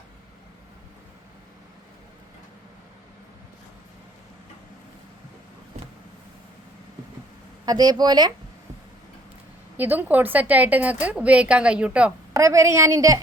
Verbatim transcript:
അതേപോലെ ഇതും കോഡ് സെറ്റായിട്ട് നിങ്ങൾക്ക് ഉപയോഗിക്കാൻ കഴിയും കേട്ടോ. കുറേ പേര് ഞാൻ എൻ്റെ